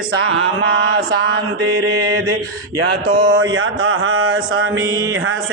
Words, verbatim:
सामा शांतिरेधि यतो यतः समीहसे